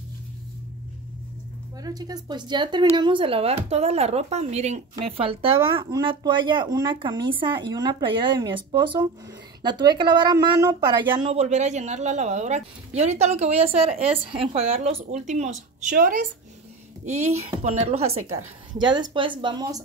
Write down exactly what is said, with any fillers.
Bueno, chicas, pues ya terminamos de lavar toda la ropa. Miren, me faltaba una toalla, una camisa y una playera de mi esposo. La tuve que lavar a mano para ya no volver a llenar la lavadora. Y ahorita lo que voy a hacer es enjuagar los últimos shorts y ponerlos a secar. Ya después vamos